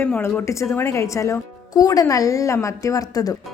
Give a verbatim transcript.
മുളക് പൊട്ടിച്ചതും കൂടെ കഴിച്ചാലോ. കൂടെ നല്ല മത്തി വറുത്തതും.